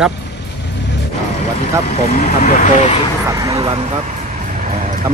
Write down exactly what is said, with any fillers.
ครับสวัสดีครับผมพันตำรวจโท สุทธิศักดิ์ มณีวรรณครับ